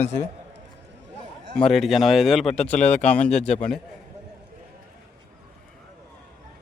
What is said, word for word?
మరి వీటికి ఎనభై ఐదు వేలు పెట్టచ్చు లేదా కామెంట్ చేసి చెప్పండి.